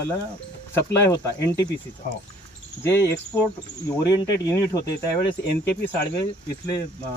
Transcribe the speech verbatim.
मला सप्लाय होता N T P सीचा. हो. जे एक्सपोर्ट ओरिएंटेड युनिट होते त्यावेळेस एन के पी साळवे इथले